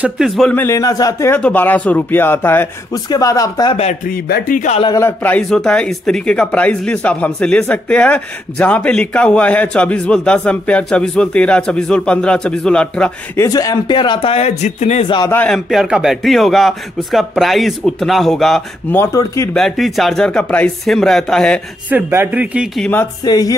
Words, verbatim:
छत्तीस वोल्ट में लेना चाहते हैं तो बारह सौ रुपया आता है। उसके बाद आता है बैटरी। बैटरी का अलग अलग प्राइस होता है। इस तरीके का प्राइस लिस्ट आप हमसे ले सकते हैं, जहां पे लिखा हुआ है चौबीस वोल्ट दस एम्पियर, चौबीस वोल्ट तेरह, चौबीस वोल्ट पंद्रह, चौबीस वोल्ट अठारह। ये जो एम्पियर आता है, जितने ज्यादा एम्पियर का बैटरी होगा उसका प्राइस उतना होगा। मोटर की बैटरी चार्जर का प्राइस सेम रहता है, सिर्फ बैटरी की कीमत से ही